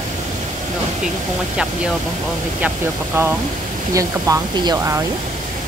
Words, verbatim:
nó kia cũng có chập vô bọn ôn thì chập vô bà con nhưng cái bọn kia vô ở